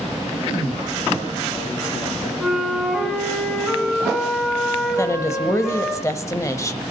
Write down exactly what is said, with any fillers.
that it is worthy its destination.